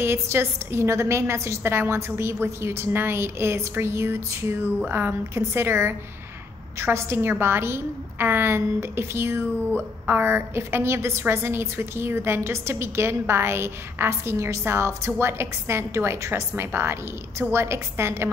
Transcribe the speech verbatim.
It's just, you know, the main message that I want to leave with you tonight is for you to um, consider trusting your body. And if you are, if any of this resonates with you, then just to begin by asking yourself, to what extent do I trust my body? To what extent am